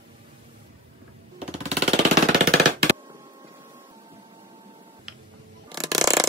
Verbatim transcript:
(no speech)